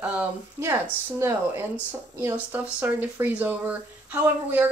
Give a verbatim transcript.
um, yeah, it's snow, and, you know, stuff's starting to freeze over. However, we are